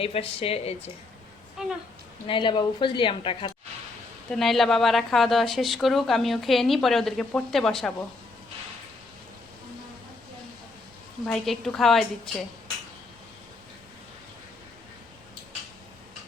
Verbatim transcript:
এই পাশে এই যে নাইলা বাবু ফজলি আমটা খা। তো নাইলা বাবারা খাওয়া দাওয়া শেষ করুক, আমিও খেয়ে নিই, পরে ওদেরকে পড়তে বসাবো। ভাইকে একটু খাওয়াই দিচ্ছে।